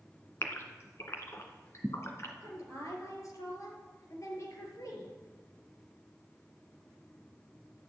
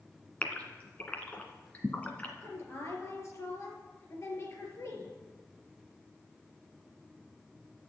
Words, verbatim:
Couldn't I buy a straw one and then make her free?